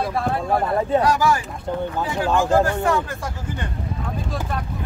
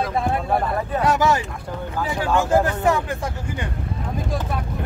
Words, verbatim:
ভাই আমি তো চাকু কিনেন আমি তো চাকু